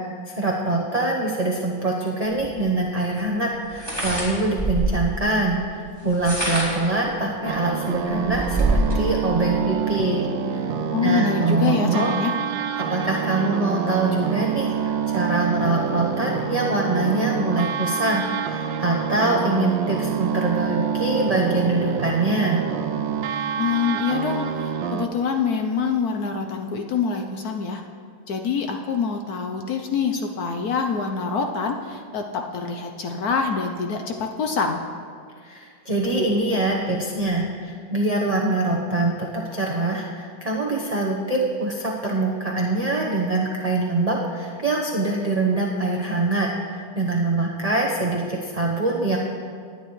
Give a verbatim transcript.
Serat rotan bisa disemprot juga nih dengan air hangat, lalu dikencangkan. Ulang pelan-pelan pakai alat sederhana seperti obeng pipi. Oh, Nah, menarik juga ya ngomong-ngomong, caranya. apakah kamu mau tahu juga nih cara merawat rotan yang warnanya mulai kusam? Atau ingin tips memperbaiki bagian dudukannya? Hmm, iya dong. Kebetulan memang warna rotanku itu mulai kusam ya. Jadi aku mau tahu tips nih supaya warna rotan tetap terlihat cerah dan tidak cepat kusam. Jadi ini ya tipsnya. Biar warna rotan tetap cerah, kamu bisa rutin usap permukaannya dengan kain lembab yang sudah direndam air hangat dengan memakai sedikit sabun yang